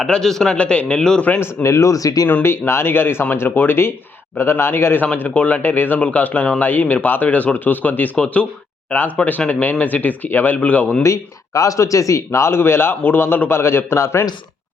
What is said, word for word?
Address చూసుకున్నట్లయితే Nellore friends, Nellore city నుండి నాని గారికి సంబంధించిన కోడ్ ఇది. బ్రదర్ నాని గారికి సంబంధించిన కోడ్లు అంటే రీజనబుల్ కాస్ట్లోనే ఉన్నాయి, మీరు పాత వీడియోస్ కూడా చూసుకొని తీసుకోవచ్చు. ట్రాన్స్పోర్టేషన్ అనేది మెయిన్ మెయిన్ సిటీస్కి అవైలబుల్గా ఉంది. కాస్ట్ వచ్చేసి నాలుగు వేల మూడు వందల రూపాయలుగా చెప్తున్నారు ఫ్రెండ్స్.